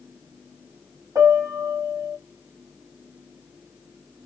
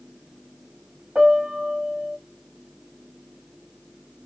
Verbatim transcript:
(no speech)